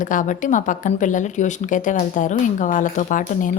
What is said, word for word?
కాబట్టి మా పక్కన పిల్లలు ట్యూషన్కి అయితే వెళ్తారు. ఇంకా వాళ్ళతో పాటు నేను